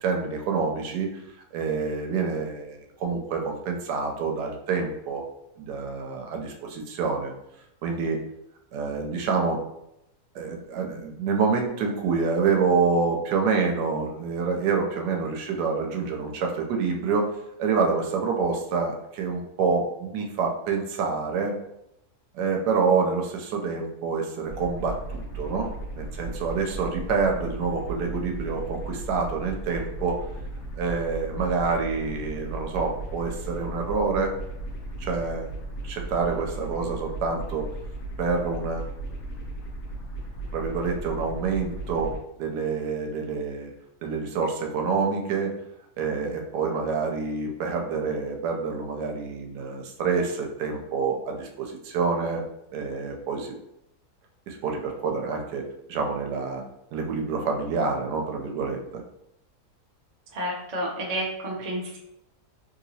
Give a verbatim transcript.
termini economici, ehm, viene comunque compensato dal tempo da a disposizione. Quindi, ehm, diciamo, ehm, a nel momento in cui avevo più o meno ero ero più o meno riuscito a raggiungere un certo equilibrio, è arrivata questa proposta che un po' mi fa pensare, ehm, però nello stesso tempo essere combattuto, no, nel senso adesso riperdo di nuovo quell'equilibrio conquistato nel tempo, ehm, magari non lo so, può essere un errore? Cioè, accettare questa cosa soltanto per un, tra virgolette, "un aumento delle delle delle risorse economiche", ehm, e poi magari perdere perderlo magari in stress e tempo a disposizione, e poi si che si può ripercuotere anche, diciamo, nella nell'equilibrio familiare, no, tra virgolette. Certo, ed è comprensi